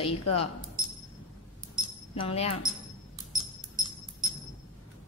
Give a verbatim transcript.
一个能量。